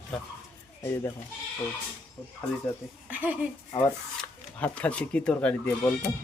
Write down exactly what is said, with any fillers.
এই যে দেখো খালি সাথে আবার ভাত খাচ্ছে কি তরকারি দিয়ে বলতো?